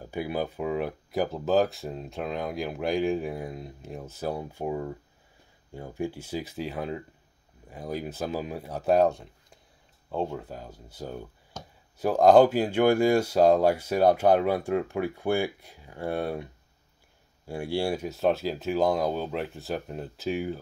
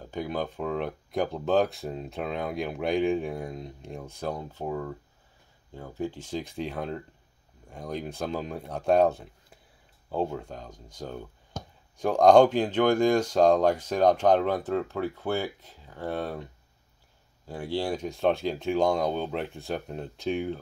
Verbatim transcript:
I pick them up for a couple of bucks and turn around and get them graded, and you know, sell them for, you know, fifty, sixty, a hundred, hell, even some of them a thousand, over a thousand. So, so I hope you enjoy this. Uh, like I said, I'll try to run through it pretty quick. Um, and again, if it starts getting too long, I will break this up into two